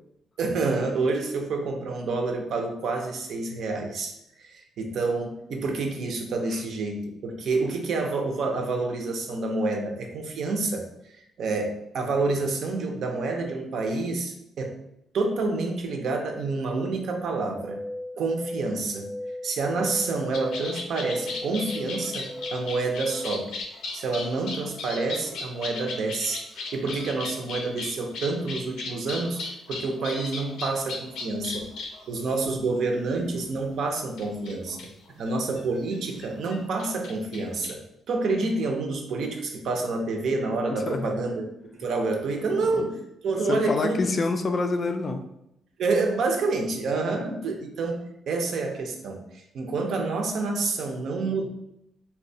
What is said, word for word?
Hoje, se eu for comprar um dólar, eu pago quase seis reais. Então, e por que que isso está desse jeito? Porque o que que é a, va- o va- a valorização da moeda? É confiança. É, a valorização de um- da moeda de um país é totalmente ligada em uma única palavra: confiança. Se a nação ela transparece confiança, a moeda sobe. Se ela não transparece, a moeda desce. E por que que a nossa moeda desceu tanto nos últimos anos? Porque o país não passa confiança. Os nossos governantes não passam confiança. A nossa política não passa confiança. Tu acredita em algum dos políticos que passam na T V na hora da propaganda eleitoral gratuita? Não. Tu, tu Se eu olha falar que aqui, esse eu não sou brasileiro, não. é, basicamente. Aham. Então, essa é a questão. Enquanto a nossa nação não